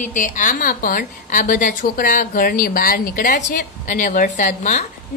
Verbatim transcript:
રીતે આમાં પણ આ બધા છોકરા ઘરની બહાર નીકળ્યા છે અને વરસાદમાં